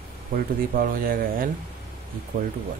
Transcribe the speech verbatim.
Whole to the power हो जाएगा n equal to one.